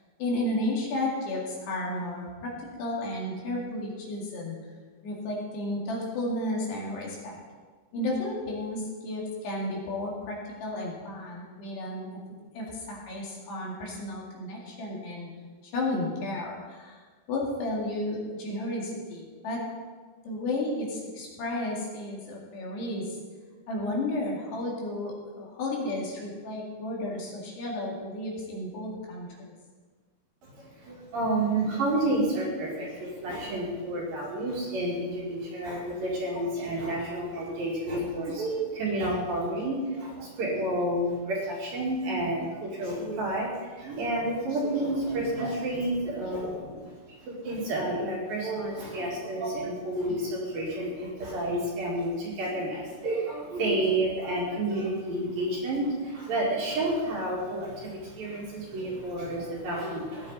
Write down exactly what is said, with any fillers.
In Indonesia, gifts are more practical and carefully chosen, reflecting thoughtfulness and respect. In the Philippines, gifts can be both practical and fun, with an emph- emphasis on personal connection and showing care. Both value generosity, but the way it's expressed is varies. I wonder how do holidays reflect broader societal beliefs in both countries. Um, holidays are perfect reflection of core values in international religions and national holidays reinforce communal harmony, spiritual reflection, and cultural pride. And the Philippines, personal trees, uh, Philippines, uh, you have personal fiestas and Holy Week celebration emphasize family togetherness, faith, and community engagement, but show how collective experiences reinforce the value